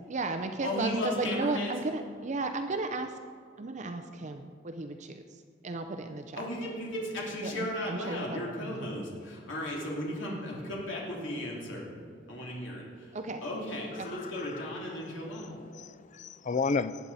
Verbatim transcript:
Yeah, my kid Oh, he loves them, loves but you know what? I'm hammerheads? gonna yeah, I'm gonna ask I'm gonna ask him what he would choose, and I'll put it in the Oh, chat. you get you get to actually Yeah, share it out I'm sure he loud. You're a will. co-host. All right, so when you come come back with the answer, I want to hear it. Okay. Okay, so Okay. let's go to Don and then Joelle. I want to